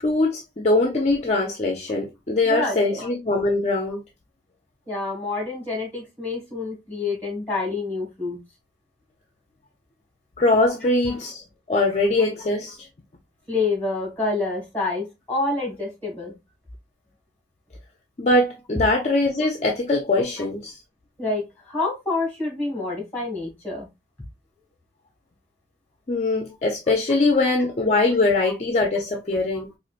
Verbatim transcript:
Truths don't need translation, they are Yeah, they sensory common ground. Yeah, modern genetics may soon create entirely new fruits. Crossbreeds already exist. Flavor, color, size, all adjustable. But that raises ethical questions. Like, how far should we modify nature? Hmm, especially when wild varieties are disappearing.